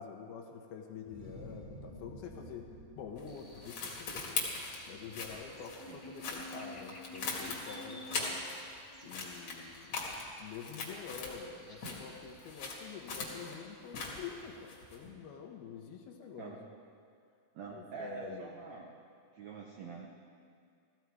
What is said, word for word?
Eu não gosto de ficar esmerilhando, tá? Então eu não sei fazer, bom, um ou outro, mas em geral eu toco pra poder cantar, né? E mesmo de violão, essa é uma coisa que eu gosto muito, eu aprendi não, não existe esse negócio. Não, é, digamos assim, né?